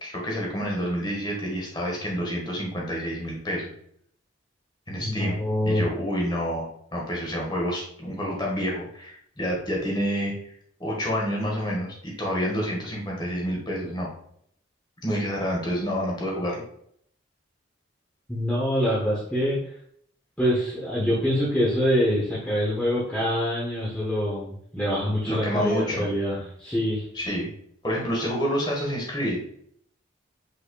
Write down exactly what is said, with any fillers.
Creo que salió como en el dos mil diecisiete y estaba es que en doscientos cincuenta y seis mil pesos en Steam. Y yo, No, uy, no, no, pues o sea, un juego, s- un juego tan viejo, ya, ya tiene ocho años más o menos y todavía en doscientos cincuenta y seis mil pesos, no, muy exagerado, entonces no, no pude jugarlo. no, la verdad es que, pues ah, yo pienso que eso de sacar el juego cada año, eso lo, le baja mucho Lo la quema calidad en mucho, realidad. Sí, sí. Por ejemplo, usted jugó los Assassin's Creed.